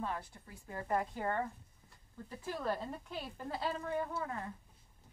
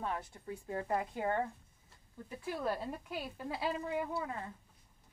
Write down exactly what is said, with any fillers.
Homage to Free Spirit back here with the Tula and the Cape and the Anna Maria Horner.